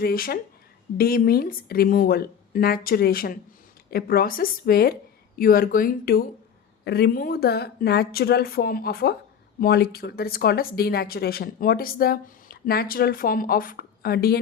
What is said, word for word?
Naturation. D means removal. Naturation. A process where you are going to remove the natural form of a molecule. That is called as denaturation. What is the natural form of uh, D N A?